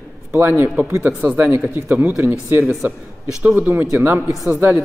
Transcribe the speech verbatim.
в плане попыток создания каких-то внутренних сервисов. И что вы думаете, нам их создали